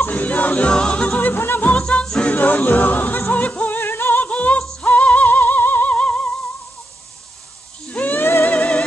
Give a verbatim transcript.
soy buena moza, sí señor, que soy buena moza.